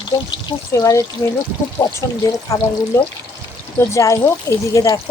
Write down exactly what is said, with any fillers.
একদম খুব favourite menu, খুব পছন্দের খাবারগুলো। তো যাই হোক, এইদিকে দেখো